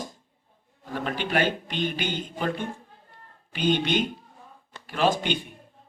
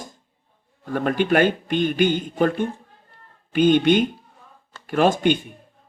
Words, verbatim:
मतलब multiply P D equal to P B cross P C.